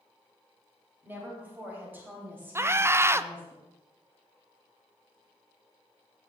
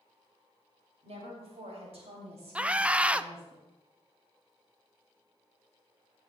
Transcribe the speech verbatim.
Never before had Tonya seen ah!